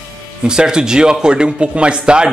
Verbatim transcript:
Um certo dia eu acordei um pouco mais tarde